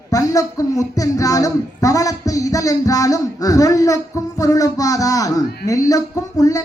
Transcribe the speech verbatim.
பல்லொக்கும் முத்தென்றாலும் பவளத்தை இதழ் என்றாலும் சொல்லொக்கும் பொருளொவ்வாதால் நெல்லொக்கும் புல்ல